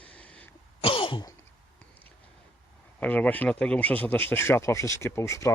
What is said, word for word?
Także właśnie dlatego muszę sobie też te światła wszystkie pousprawdzać.